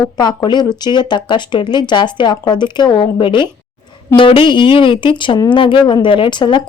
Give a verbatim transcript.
ಉಪ್ಪು ಹಾಕೊಳ್ಳಿ, ರುಚಿಗೆ ತಕ್ಕಷ್ಟು ಇರಲಿ, ಜಾಸ್ತಿ ಹಾಕೋದಕ್ಕೆ ಹೋಗಬೇಡಿ. ನೋಡಿ ಈ ರೀತಿ ಚೆನ್ನಾಗಿ ಒಂದೆರಡು ಸಲ